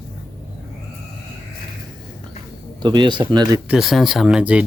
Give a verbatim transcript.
তো ভিউয়ার্স আপনারা দেখতেছেন সামনে যে